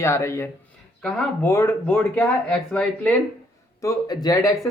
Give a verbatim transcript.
आ रही है। कहाँ बोर्ड बोर्ड क्या है, एक्स वाई प्लेन, तो जेड एक्सेस